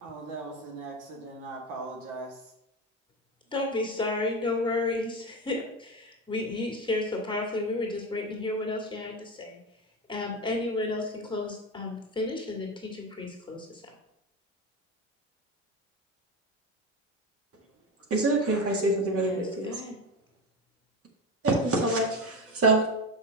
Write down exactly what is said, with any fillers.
Oh, that was an accident. I apologize. Don't be sorry. No worries. we you shared so powerfully. We were just waiting to hear what else you had to say. Um, anyone else can close, um, finish, and then teaching priest close us out. Is it okay if I say something really nice to this? Thank you so much. So